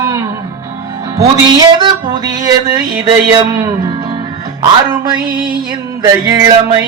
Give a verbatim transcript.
புதியது புதியது இதயம் அருமை இந்த இளமை